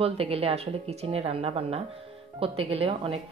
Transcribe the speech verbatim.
বলতে গেলে আসলে কিচেনে রান্না বান্না করতে গেলে অনেক